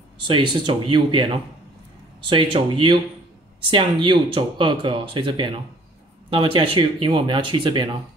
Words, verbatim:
所以是走右边哦，所以走右，向右走二个哦，所以这边哦。那么接下去，因为我们要去这边哦，